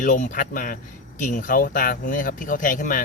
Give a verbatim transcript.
ลมพัดมากิ่งเขาตาตรงนี้ครับที่เขาแทงขึ้นมา